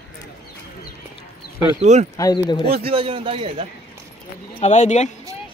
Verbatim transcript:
কোন আই দিলে ঘুরে পোস্ট দিবা জন্য দাঁড়িয়ে যা আবার এদিকে